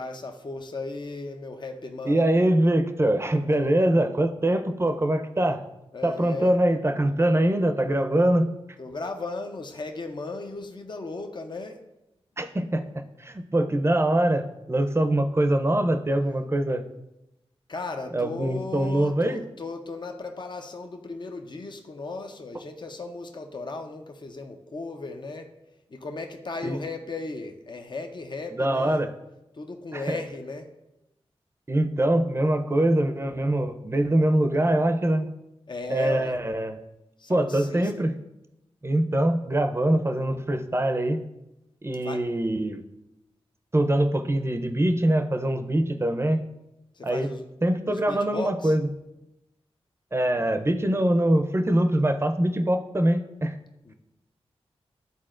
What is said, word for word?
Essa força aí, meu rap, mano. E aí, Victor? Beleza? Quanto tempo, pô? Como é que tá? Tá aprontando aí? Tá cantando ainda? Tá gravando? Tô gravando os Reggaeman e os Vida Louca, né? Pô, que da hora. Lançou alguma coisa nova? Tem alguma coisa... Cara, tô, algum tom novo aí? Tô, tô, tô na preparação do primeiro disco nosso. A gente é só música autoral, nunca fizemos cover, né? E como é que tá aí o rap aí? É reggae, rap, da né? hora. Tudo com R, né? Então, mesma coisa, mesmo, mesmo, veio do mesmo lugar, eu acho, né? É. é... Pô, tô sempre, então, gravando, fazendo freestyle aí. E Vai. estudando um pouquinho de, de beat, né? Fazer uns beats também. Você aí os, sempre tô gravando alguma coisa. É, beat no, no Fruity Loops, mas faço beatbox também.